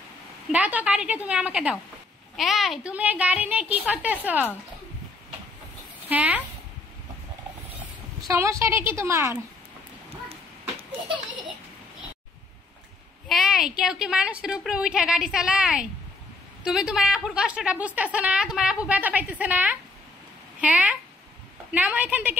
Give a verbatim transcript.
দাও তো গাড়িটা, তুমি আমাকে দাও। এই তুমি এই গাড়ি নিয়ে কি করতেছো? হ্যাঁ, সমস্যাটা কি তোমার? এই কেউ কি মানুষের উপরে উঠে গাড়ি চালায়? তুমি তোমার আপুর কষ্টটা বুঝতেছো না? তোমার আপু ব্যথা পাইতেছে না? হ্যাঁ, নামো এখান থেকে।